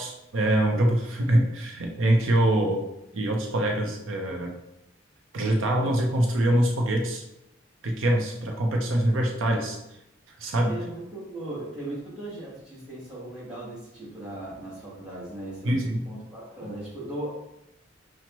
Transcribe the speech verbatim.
É um grupo em que eu e outros colegas é, projetávamos e construíamos foguetes pequenos para competições universitárias, sabe? Tem muito, tem muito projeto de extensão legal desse tipo na, nas faculdades, né? Esse é um Sim, sim. ponto bacana. Tipo, no,